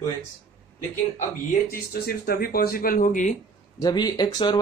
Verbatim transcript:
To x. लेकिन अब ये चीज तो सिर्फ तभी पॉसिबल होगी जब ही एक्स और